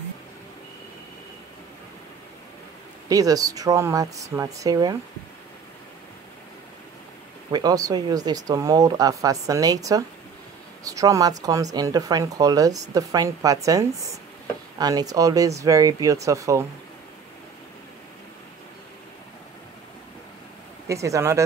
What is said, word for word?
This is a straw mat material. We also use this to mold our fascinator. Straw mat comes in different colors, different patterns, and it's always very beautiful. This is another